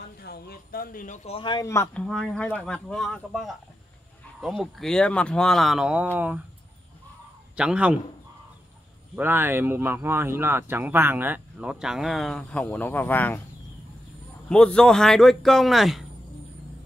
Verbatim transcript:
Con thảo Nguyệt Tân thì nó có hai mặt, hai hai loại mặt hoa các bác ạ. Có một cái mặt hoa là nó trắng hồng, với lại một mặt hoa hình là trắng vàng đấy, nó trắng hồng của nó và vàng. Một rổ hai đuôi công này.